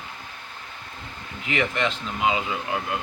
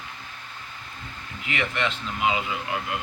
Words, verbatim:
G F S and the models are, are,